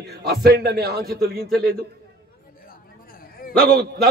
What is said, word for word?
Assigned అనే ఆంక్ష తొలగించలేదు. నాకు